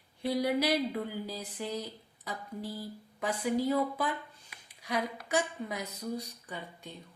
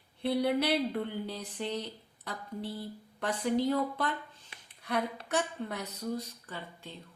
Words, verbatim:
हिलने डुलने से अपनी पसलियों पर हरकत महसूस करते हो।